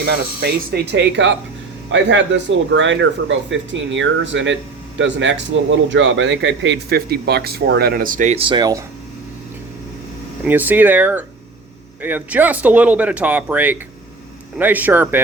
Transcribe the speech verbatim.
the amount of space they take up. I've had this little grinder for about fifteen years, and it does an excellent little job. I think I paid fifty bucks for it at an estate sale. And you see there, we have just a little bit of top rake, a nice sharp edge.